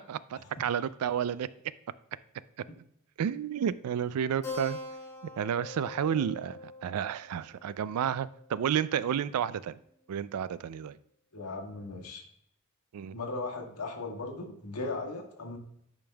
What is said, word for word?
باضحك على نكتة أولانية. أنا في نكتة، أنا بس باحاول أ أجمّعها. طب قُل لي أنت قُل لي أنت واحدة تانية، قُل لي أنت واحدة تانية طيب. يا عم ماشي. إمم. مرة واحد أحول برضه جاي يعيط قام